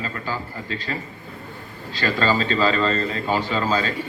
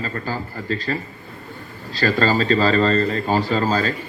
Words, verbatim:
ബഹുമാനപ്പെട്ട അധ്യക്ഷൻ, ക്ഷേത്ര കമ്മിറ്റി ഭാരവാഹികളെ, കൗൺസിലർമാരെ,